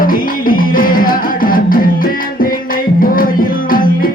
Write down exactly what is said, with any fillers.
நீலிலே